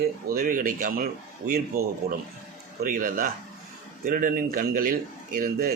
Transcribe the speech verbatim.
உதவி கிடைக்காமல் உயிர் போகக்கூடும். புரிகிறதா? திருடனின் கண்களில் இருந்து